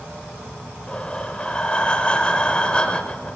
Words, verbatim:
(no speech)